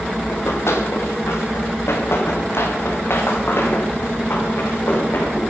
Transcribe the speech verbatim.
(no speech)